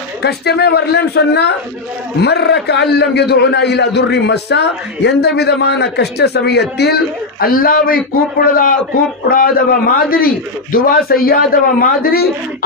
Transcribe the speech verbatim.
கஷ்டமே வரலன்னு சொன்னா மர்ரக அல்லம் யதுனா இலா துர்ரி மஸ்ஸா, எந்த விதமான கஷ்ட சமயத்தில் அல்லாஹ்வை கூப்பிடாத கூப்பிடாதவ மாதிரி துவா செய்யாதவ மாதிரி